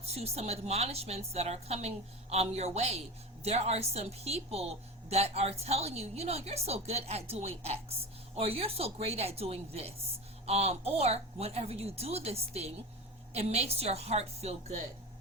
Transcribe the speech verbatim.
to some admonishments that are coming um, your way. There are some people that are telling you, you know, you're so good at doing X, or you're so great at doing this, um, or whenever you do this thing, it makes your heart feel good.